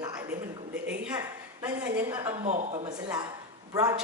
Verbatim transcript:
lại để mình cũng để ý ha. Đây là nhấn âm một và mình sẽ là project.